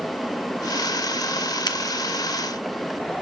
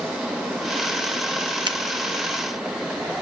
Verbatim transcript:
(no speech)